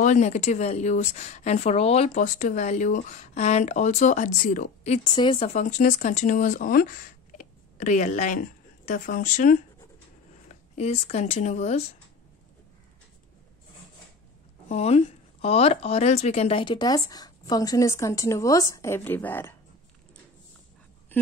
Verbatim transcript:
all negative values and for all positive value and also at zero. It says the function is continuous on real line. The function is continuous on, or or else we can write it as function is continuous everywhere.